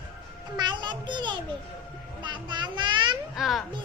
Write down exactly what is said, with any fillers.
মালা দিবে দাদা নাম